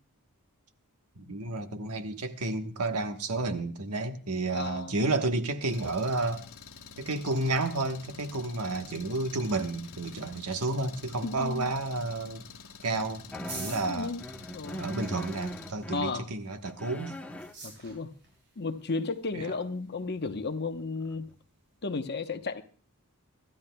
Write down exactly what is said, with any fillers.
Đúng rồi, tôi cũng hay đi trekking, có đăng một số hình tôi thấy thì ờ, chủ yếu là tôi đi trekking ở ờ, cái cái cung ngắn thôi, cái cái cung mà chữ trung bình từ trở, trở xuống thôi, chứ không có quá ờ, cao, cũng là ở bình thuận nè. Tôi từng đi Ờ, trekking ở Tà Cú. là cú à. Một chuyến trekking đấy là ông ông đi kiểu gì ông ông tức mình sẽ sẽ chạy